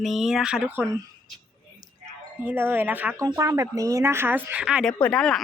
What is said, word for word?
นี้นะคะทุกคนนี่เลยนะคะกว้างๆแบบนี้นะคะอ่ะเดี๋ยวเปิดด้านหลัง